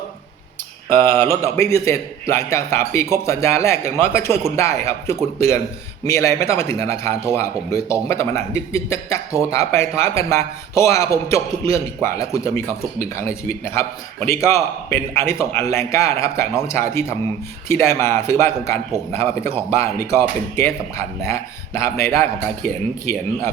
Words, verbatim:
ลดดอกเบี้ยพิเศษหลังจากสามปีครบสัญญาแรกอย่างน้อยก็ช่วยคุณได้ครับช่วยคุณเตือนมีอะไรไม่ต้องไปถึงธนาคารโทรหาผมโดยตรงไม่ต้องมานั่งยึกยึกจักจักโทรถามไปถามกันมาโทรหาผมจบทุกเรื่องดีกว่าแล้วคุณจะมีความสุขหนึ่งครั้งในชีวิตนะครับวันนี้ก็เป็นอานิสงส์อันแรงกล้านะครับจากน้องชายที่ทำที่ได้มาซื้อบ้านโครงการผมนะครับมาเป็นเจ้าของบ้านวันนี้ก็เป็นเกสสำคัญนะฮะนะครับในด้านของการเขียนเขียน